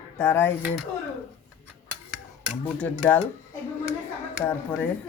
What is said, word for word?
তারা এই যে বুটের ডাল, তারপরে